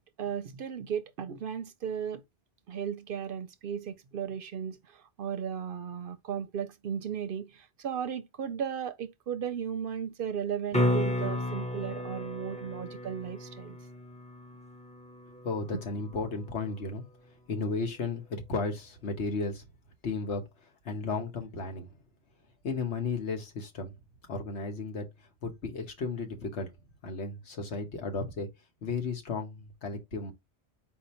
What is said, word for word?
uh, still get advanced uh, healthcare and space explorations or uh, complex engineering. So or it could uh, it could uh, humans uh, relevant to the simpler or more logical lifestyles. Oh, that's an important point, you know. Innovation requires materials, teamwork, and long term planning. In a money less system, organizing that would be extremely difficult unless society adopts a very strong collective